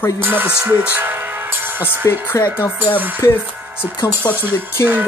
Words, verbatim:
Pray you never switch. I spit crack, I'm forever piff. So come fuck with the king.